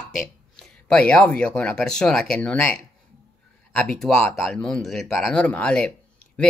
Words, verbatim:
Poi è ovvio che una persona che non è abituata al mondo del paranormale vede